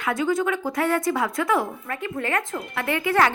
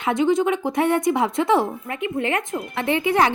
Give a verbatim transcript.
খাজুগুজু করে কোথায় যাচ্ছি ভাবছো তো? তোমরা কি ভুলে গেছো? তাদেরকে যে